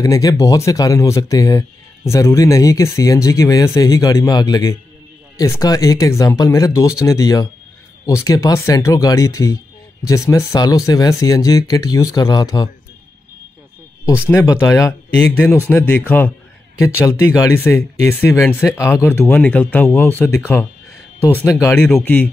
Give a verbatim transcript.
लगने के बहुत से कारण हो सकते हैं, ज़रूरी नहीं कि सीएनजी की वजह से ही गाड़ी में आग लगे। इसका एक एग्जाम्पल मेरे दोस्त ने दिया। उसके पास सेंट्रो गाड़ी थी जिसमें सालों से वह सीएनजी किट यूज़ कर रहा था। उसने बताया एक दिन उसने देखा कि चलती गाड़ी से एसी वेंट से आग और धुआं निकलता हुआ उसे दिखा, तो उसने गाड़ी रोकी